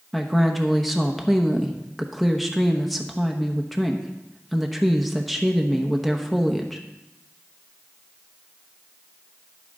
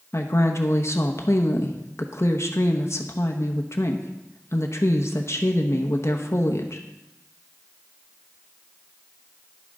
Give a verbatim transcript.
I gradually saw plainly the clear stream that supplied me with drink, and the trees that shaded me with their foliage.